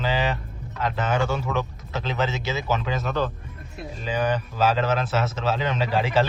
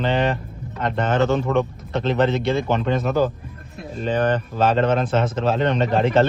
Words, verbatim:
અને આ ધાર હતો થોડોક તકલીફ વાળી જગ્યાએ કોન્ફિડન્સ નહોતો એટલે વાગડવાળાને સાહસ કરવા આવ્યો એમને ગાડી કાઢી